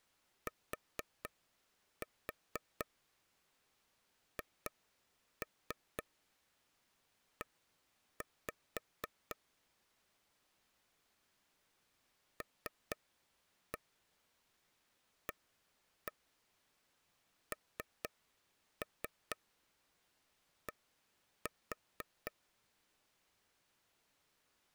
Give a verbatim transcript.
(no speech)